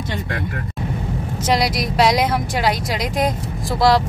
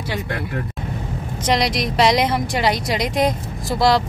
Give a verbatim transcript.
चलते हैं। चले जी, पहले हम चढ़ाई चढ़े थे सुबह